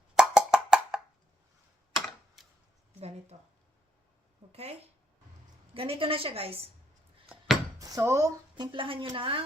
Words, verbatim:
Ganito. Okay? Ganito na siya, guys. So, timplahan nyo na